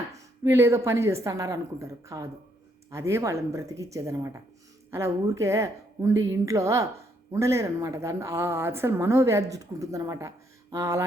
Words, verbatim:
వీళ్ళు ఏదో పని చేస్తున్నారు అనుకుంటారు. కాదు, అదే వాళ్ళని బ్రతికిచ్చేదనమాట. అలా ఊరికే ఉండి ఇంట్లో ఉండలేరనమాట. దాన్ని అసలు మనోవ్యాధి చుట్టుకుంటుందన్నమాట. అలా